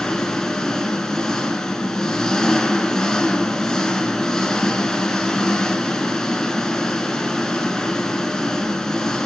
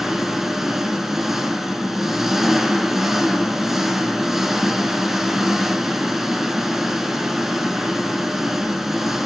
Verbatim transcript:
(no speech)